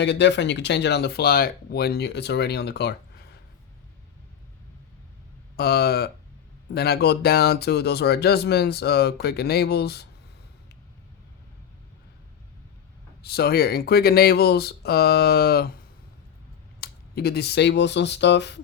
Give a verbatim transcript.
make it different, you can change it on the fly when you, it's already on the car. Uh, then I go down to those are adjustments, uh, quick enables. So here in quick enables, uh, you can disable some stuff.